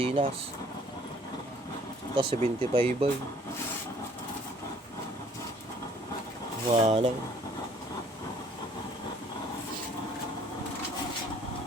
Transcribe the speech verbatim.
Pinas. Tapos seventy-five bay. Wala.